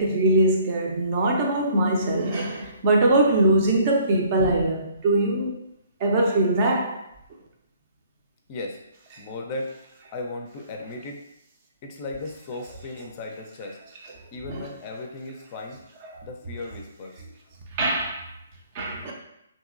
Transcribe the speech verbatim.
really scared, not about myself, but about losing the people I love. Do you ever feel that? Yes, more that I want to admit it. It's like a soft pain inside the chest. Even when everything is fine, the fear whispers.